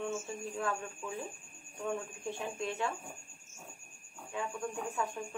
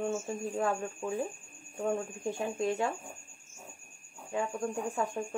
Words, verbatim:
নতুন video upload করলে তোমরা নোটিফিকেশান পেয়ে যাও। যারা প্রথম থেকে সাবস্ক্রাইব